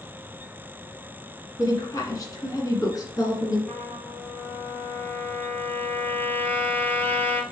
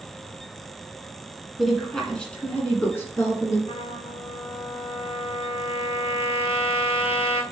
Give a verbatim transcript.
When he crashed, two heavy books fell from the